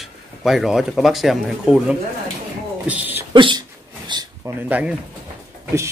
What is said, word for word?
Quay rõ cho các bác xem, thằng khôn lắm. Con đến đánh.